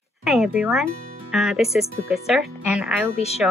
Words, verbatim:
Hi everyone, uh, this is Lucas Earth, and I will be showing